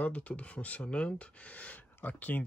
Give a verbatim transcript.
tudo funcionando. Aqui em